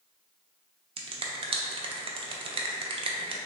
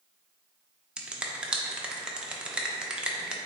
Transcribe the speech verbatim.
(no speech)